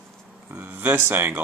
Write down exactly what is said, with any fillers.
this angle.